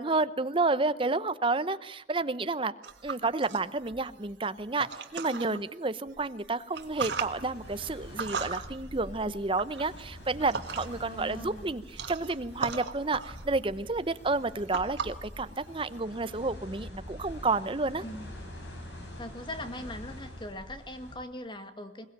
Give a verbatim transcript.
Hơn, đúng rồi, với cả cái lớp học đó nữa đó. Với là mình nghĩ rằng là, ừm, có thể là bản thân mình nha, mình cảm thấy ngại, nhưng mà nhờ những cái người xung quanh người ta không hề tỏ ra một cái sự gì, gọi là, khinh thường hay là gì đó với mình á. Vậy nên là mọi người còn, gọi là, giúp mình trong cái việc mình hòa nhập luôn ạ. Nên là, kiểu, mình rất là biết ơn và từ đó là, kiểu, cái cảm giác ngại ngùng hay là xấu hổ của mình ấy, nó cũng không còn nữa luôn á. Ừm. Và cũng rất là may mắn luôn ha, kiểu là, các em coi như là, ừ, cái